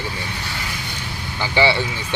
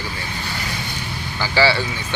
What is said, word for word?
maka